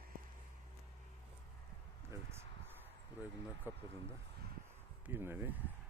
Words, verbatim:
Evet. Burayı bunlar kapladığında bir nevi